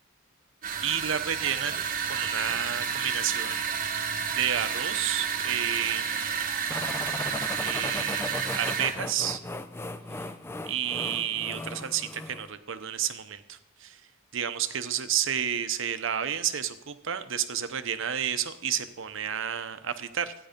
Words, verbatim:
y la rellenan con una combinación de arroz, eh, eh, arvejas y otra salsita que no recuerdo en este momento. Digamos que eso se, se, se lava bien, se desocupa, después se rellena de eso y se pone a, a fritar.